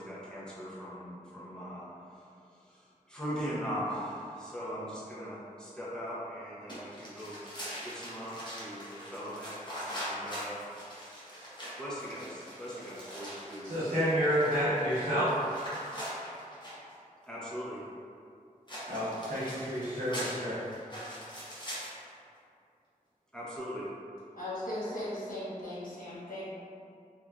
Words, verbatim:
got cancer from from uh, from Vietnam. So I'm just gonna step out and uh, go get some lunch to fellow and uh, bless you guys. Bless you guys. So stand here and that yourself. Absolutely. Uh, thank you for your service there. Absolutely. I was going to say the same thing, Sam. Thank